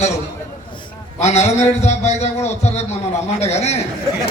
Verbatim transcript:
మా నరేంద్ర రెడ్డి సాబ్ బయట కూడా వస్తారు రేపు మనం రమ్మంటే కానీ